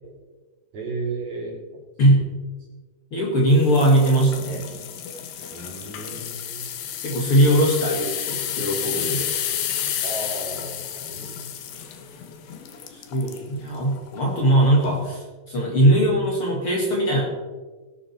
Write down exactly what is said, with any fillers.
へえ。でよくリンゴをあげてましたね。うーん。結構すりおろしてあげると喜ぶんで。あそうですね。ああとまあなんか、その犬用のそのペーストみたいな